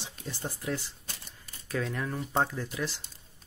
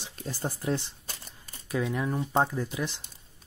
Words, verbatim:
estas tres que venían en un pack de tres